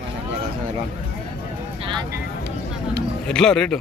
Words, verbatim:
ఎట్లా రేటు?